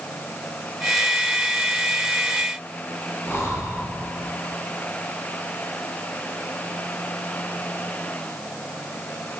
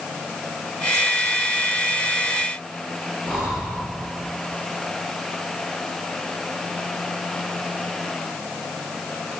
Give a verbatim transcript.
(no speech)